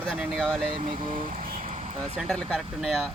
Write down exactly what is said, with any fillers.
దాన్ని ఎన్ని కావాలి మీకు సెంటర్లు కరెక్ట్ ఉన్నాయా